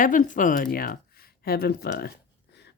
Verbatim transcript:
Having fun, y'all. Having fun.